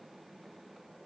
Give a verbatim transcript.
(no speech)